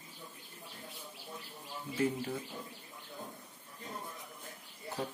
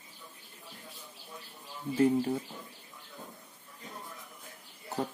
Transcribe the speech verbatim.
Dindut